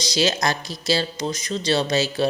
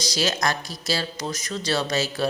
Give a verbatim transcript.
সে আকিকার পশু জবাই করে।